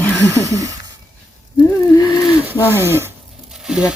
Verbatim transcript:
ว่าให้เดือด